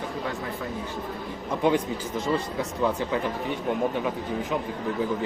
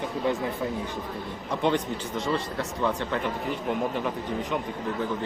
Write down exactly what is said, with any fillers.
To chyba jest najfajniejsze wtedy. A powiedz mi, czy zdarzyła się taka sytuacja, pamiętam to kiedyś było modne w latach dziewięćdziesiątych ubiegłego wieku,